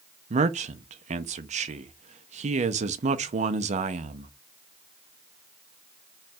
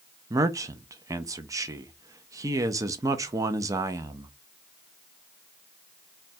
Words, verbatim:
"Merchant," answered she, "he is as much one as I am."